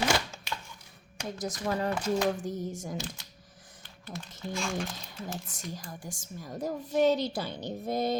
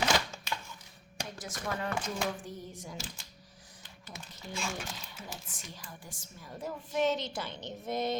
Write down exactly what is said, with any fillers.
like just one or two of these. And okay, let's see how they smell. They're very tiny, very